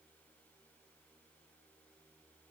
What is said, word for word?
(no speech)